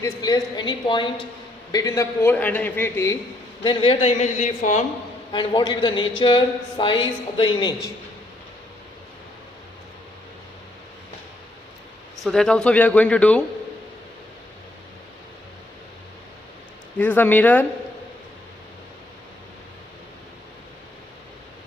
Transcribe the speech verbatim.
is placed any point between the pole and the infinity, then where the image will be formed and what will be the nature, size of the image. So that also we are going to do. This is the mirror.